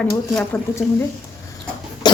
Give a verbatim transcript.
पाणी ओतूया आपण त्याच्यामध्ये.